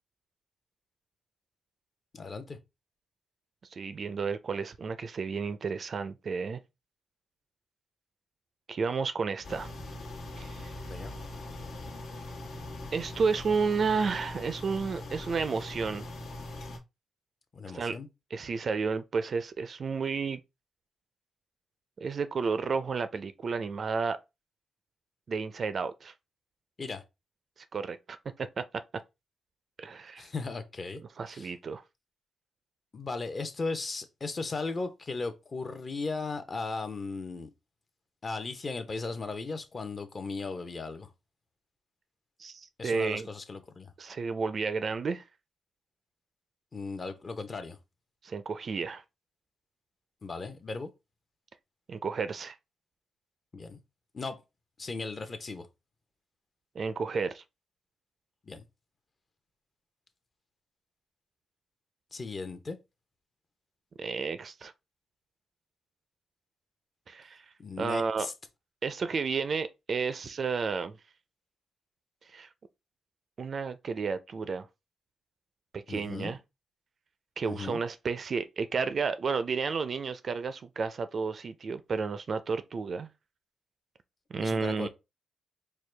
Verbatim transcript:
Adelante. Estoy viendo a ver cuál es una que esté bien interesante, ¿eh? Aquí vamos con esta. Venga. Esto es una, es un, es una emoción. Una emoción. Eh, Sí, salió, pues es, es muy, es de color rojo en la película animada de Inside Out. Ira. Es correcto. Ok. Facilito. Vale, esto es, esto es algo que le ocurría a, mm, a Alicia en el País de las Maravillas cuando comía o bebía algo. Es una de las Se, cosas que le ocurría. se volvía grande, Mm, al- lo contrario. se encogía, Vale, verbo. encogerse, Bien. No, sin el reflexivo. encoger, Bien. Siguiente. next. Ah, Next. esto que viene es ah, una criatura Ujú, pequeña que usa una ujú. especie, eh, carga, bueno, dirían los niños, carga su casa a todo sitio, pero no es una tortuga. Es un Mm, caracol.